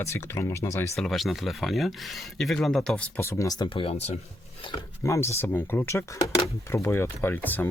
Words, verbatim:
którą można zainstalować na telefonie i wygląda to w sposób następujący. Mam ze sobą kluczyk, próbuję odpalić samochód.